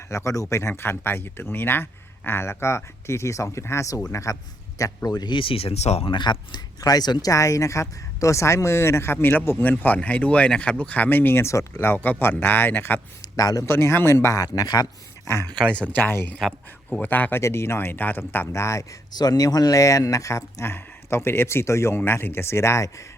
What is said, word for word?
เราก็ดูเป็นคันๆไปอยู่ตรงนี้นะอ่าแล้วก็ ที ที สองจุดห้าศูนย์ นะครับจัดโปรอยู่ที่ สี่แสนสองหมื่น นะครับใครสนใจนะครับตัวซ้ายมือนะครับมีระบบเงินผ่อนให้ด้วยนะครับลูกค้าไม่มีเงินสดเราก็ผ่อนได้นะครับดาวเริ่มต้นที่ ห้าหมื่น บาทนะครับอ่าใครสนใจครับคูโบต้าก็จะดีหน่อยดาวต่ำๆได้ส่วนนิวฮอลแลนด์นะครับอ่าต้องเป็น เอฟ ซี ตัวยงนะถึงจะซื้อได้